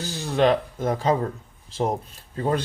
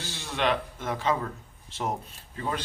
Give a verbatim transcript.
This is the, the cover. So because